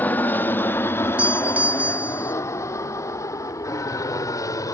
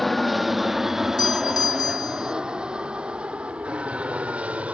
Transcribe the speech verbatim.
(no speech)